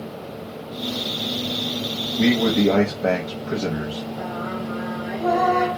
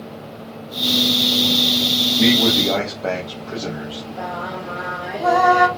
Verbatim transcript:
Meet with the Ice Bank's prisoners.